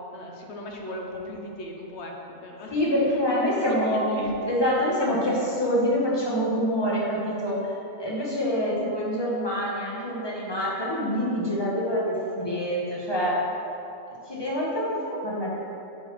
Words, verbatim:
Ehm, secondo me ci vuole un po' più di tempo, ecco, per Sì, perché noi siamo comprenderli. esatto, noi siamo chiassosi, noi facciamo rumore, capito? E invece tipo in Germania, anche in Danimarca, lui lì vige la regola del silenzio, cioè ci de ma che cavolo stai a parlare?